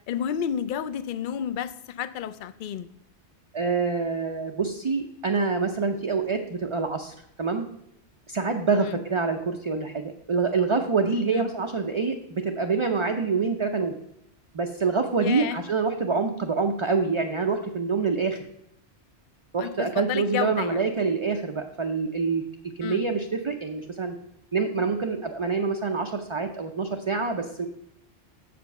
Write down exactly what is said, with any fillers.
المهم إن جودة النوم بس حتى لو ساعتين. آآ بُصّي، أنا مثلًا في أوقات بتبقى العصر تمام، ساعات باغفى إمم. كده على الكرسي والّا حاجة، الغ الغفوة دي اللي هي إمم. مثلًا عشر دقايق بتبقى بما يعادل يومين، تلاتة نوم، بس الغفوة دي ياه! عشان أنا رُحت بعمق، بعمق أوي، يعني أنا رُحت في النوم للآخر. وأنتِ رُحت أكلت بتفضّلي رز بلبن الجودة مع يعني. ملايكة للآخر بقى، فال ال الكمية إمم. مش تفرق، يعني مش مثلًا نم ما أنا ممكن أبقى نايمة مثلًا عشر ساعات أو اتناشر ساعة بس